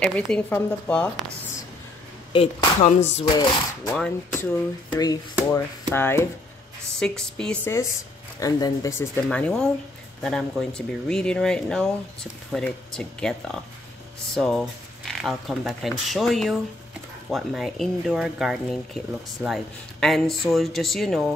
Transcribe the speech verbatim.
everything from the box. It comes with one, two, three, four, five, six pieces. And then this is the manual that I'm going to be reading right now to put it together. So I'll come back and show you what my indoor gardening kit looks like. And so just, you know,